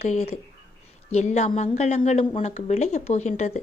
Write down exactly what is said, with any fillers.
கேது. எல்லா மங்களங்களும் உனக்கு விளையப் போகின்றது.